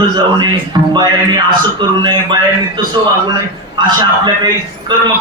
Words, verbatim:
जाऊ नये, बायांनी असं करू नये, बायांनी तसं वागू नये, अशा आपल्या काही कर्म